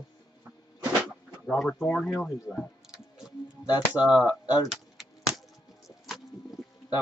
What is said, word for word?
Robert Thornhill? Who's that? That's, uh... that